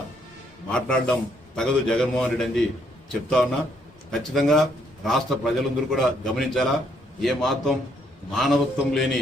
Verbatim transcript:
మాట్లాడడం తగదు జగన్మోహన్ రెడ్డి అని చెప్తా ఉన్నా. ఖచ్చితంగా రాష్ట్ర ప్రజలందరూ కూడా గమనించాలా, ఏ మాత్రం మానవత్వం లేని